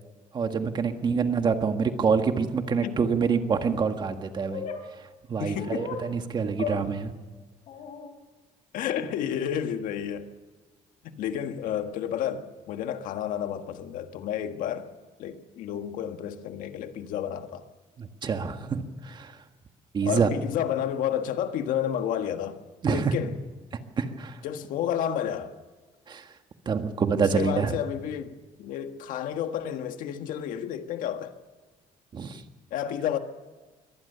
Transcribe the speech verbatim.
और जब मैं कनेक्ट नहीं करना चाहता हूँ, मेरी कॉल के बीच में कनेक्ट होकर मेरी इंपॉर्टेंट कॉल काट देता है भाई। वाईफाई पता नहीं, इसके अलग ही ड्रामे हैं। ये भी सही है। लेकिन अ, तुझे पता है मुझे ना खाना बनाना बहुत पसंद है, तो मैं एक बार लाइक लोगों को इम्प्रेस करने के लिए पिज्ज़ा बना रहा था। अच्छा। और पिज़्ज़ा। पिज्ज़ा बना भी बहुत अच्छा था, पिज्ज़ा मैंने मंगवा लिया था। लेकिन जब स्मोक अलार्म बजा, तब हमको पता उसके चल बाद से गया। अभी भी मेरे खाने के ऊपर इन्वेस्टिगेशन चल रही है, अभी देखते हैं क्या होता है। यार पिज्ज़ा